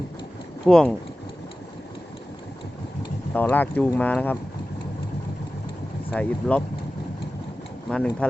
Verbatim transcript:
พ่วงต่อลากจูงมานะครับใส่อิฐบล็อกมา หนึ่งพัน